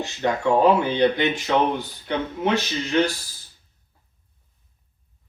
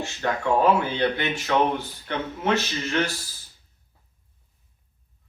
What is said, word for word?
Je suis d'accord, mais il y a plein de choses. Comme moi, je suis juste...